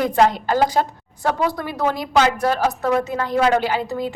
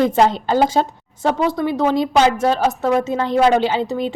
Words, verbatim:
आहे. लक्षात. सपोज तुम्ही दोन्ही पार्ट जर अस्तवरती नाही वाढवले आणि तुम्ही